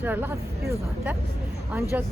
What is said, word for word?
hafif bir zaten. Ancak